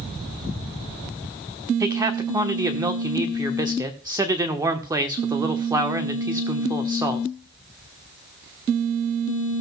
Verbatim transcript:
Take half the quantity of milk you need for your biscuit, set it in a warm place with a little flour and a teaspoonful of salt.